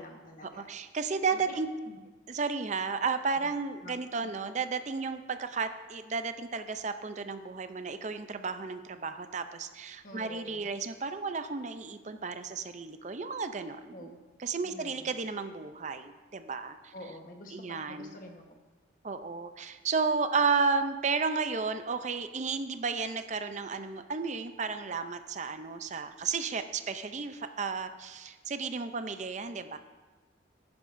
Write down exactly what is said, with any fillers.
lang Oo, talaga. kasi dadating sorry ha, ah, parang Hmm, ganito 'no, dadating yung pagkakat i dadating talaga sa punto ng buhay mo na ikaw yung trabaho ng trabaho tapos mm, mare-realize mo parang wala akong naiipon para sa sarili ko, yung mga gano'n. o Kasi may sarili ka mm, din namang buhay, 'di ba? oo, may gusto ka may gusto 'Yan. rin ako. Oo. So, um, pero ngayon, okey, eh, hindi ba 'yan nagkaroon ng ano mo alam mo 'yun, yung parang lamat sa ano, sa kasi siye especially fa ah, sarili mong pamilya 'yan, 'di ba?